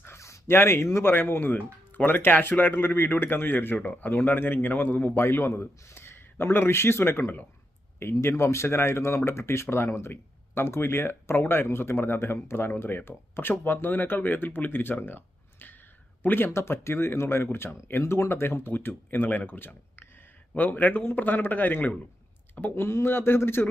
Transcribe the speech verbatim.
ഞാൻ ഇന്ന് പറയാൻ പോകുന്നത് വളരെ കാഷ്വൽ ആയിട്ടുള്ളൊരു വീഡിയോ എടുക്കാമെന്ന് വിചാരിച്ചു കേട്ടോ. അതുകൊണ്ടാണ് ഞാൻ ഇങ്ങനെ വന്നത്, മൊബൈലിൽ വന്നത്. നമ്മൾ ഋഷി സുനക് ഉണ്ടല്ലോ, ഇന്ത്യൻ വംശജനായിരുന്ന നമ്മുടെ ബ്രിട്ടീഷ് പ്രധാനമന്ത്രി. നമുക്ക് വലിയ പ്രൗഡായിരുന്നു സത്യം പറഞ്ഞാൽ അദ്ദേഹം പ്രധാനമന്ത്രിയായപ്പോൾ. പക്ഷെ വന്നതിനേക്കാൾ വേഗത്തിൽ പുള്ളി തിരിച്ചിറങ്ങുക. പുള്ളിക്ക് എന്താ പറ്റിയത് എന്നുള്ളതിനെക്കുറിച്ചാണ്, എന്തുകൊണ്ട് അദ്ദേഹം തോറ്റു എന്നുള്ളതിനെക്കുറിച്ചാണ്. അപ്പോൾ രണ്ട് മൂന്ന് പ്രധാനപ്പെട്ട കാര്യങ്ങളേ ഉള്ളൂ. അപ്പോൾ ഒന്ന്, അദ്ദേഹത്തിന് ചെറിയ